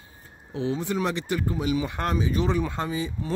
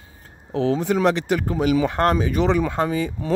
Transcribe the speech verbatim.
ومثل ما قلت لكم المحامي اجور المحامي مو